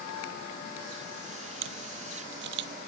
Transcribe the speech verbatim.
(no speech)